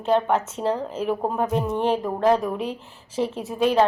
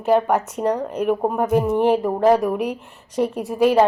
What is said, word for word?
আর পাচ্ছি না, এরকমভাবে নিয়ে দৌড়াদৌড়ি সেই কিছুতেই